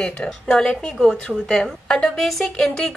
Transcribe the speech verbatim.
later. Now let me go through them. Under basic integration